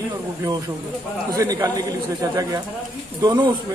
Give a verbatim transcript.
और वो बेहोश हो गए। उसे निकालने के लिए उसका चाचा गया, दोनों उसमें